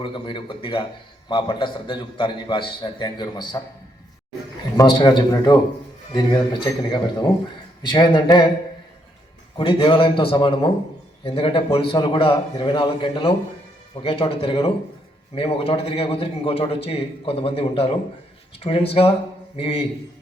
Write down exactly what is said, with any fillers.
మీరు కొద్దిగా మా పట్ల శ్రద్ధ చూపుతారని చెప్పి ఆశిస్తున్నాను. Thank you very much sir. Head master గారు చెప్పినట్టు దీని మీద ప్రత్యేకంగా పెడతాము. విషయం ఏంటంటే గుడి దేవాలయంతో సమానము. ఎందుకంటే పోలీసు వాళ్ళు కూడా ఇరవై నాలుగు గంటలు ఒకే చోట తిరగరు. మేము ఒక చోట తిరిగే కుదిరికి ఇంకో చోట వచ్చి కొంతమంది ఉంటారు. స్టూడెంట్స్గా మీ